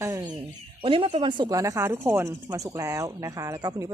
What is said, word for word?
เออวันนี้มันเป็นวันศุกร์แล้วนะคะทุกคนวันศุกร์แล้วนะคะแล้วก็พรุ่งนี้